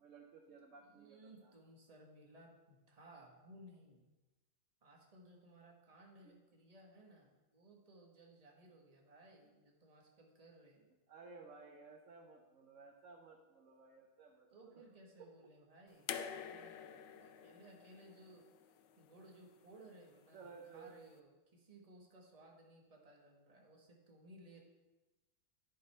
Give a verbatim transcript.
मैं लड़कियों से ज्यादा बात नहीं करता। तुम शर्मिला था हूँ नहीं, आजकल जो तुम्हारा कांड जो क्रिया है ना वो तो जग जाहिर हो गया भाई, जो तुम आजकल कर रहे हो। अरे भाई ऐसा मत बोलो, ऐसा मत बोलो भाई, ऐसा मत। तो फिर कैसे बोले भाई, अकेले अकेले जो गुड़ जो फोड़ रहे हो ना, खा रहे हो, किसी को उसका स्वाद नहीं पता चल रहा है, उससे तुम ही ले